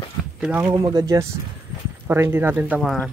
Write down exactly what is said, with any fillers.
kailangan ko mag-adjust para hindi natin tamaan.